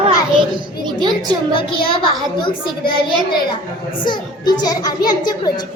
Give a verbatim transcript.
आहे विद्युत चुंबकीय वाहतूक सिग्नल यंत्रणा. सर टीचर आम्ही आमच्या प्रोजेक्ट